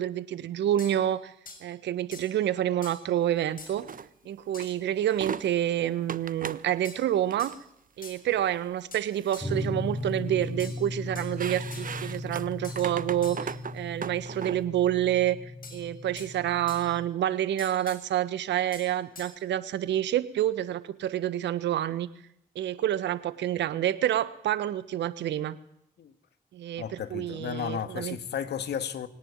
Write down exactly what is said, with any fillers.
del ventitré giugno, eh, che il ventitré giugno faremo un altro evento in cui praticamente mh, è dentro Roma, e però è una specie di posto diciamo molto nel verde in cui ci saranno degli artisti, ci sarà il Mangiafuoco, eh, il Maestro delle Bolle, e poi ci sarà ballerina, danzatrice aerea, altre danzatrici e più, ci sarà tutto il rito di San Giovanni e quello sarà un po' più in grande, però pagano tutti quanti prima. E Ho per capito. No, no, cui no, così fondamentalmente fai così assolutamente.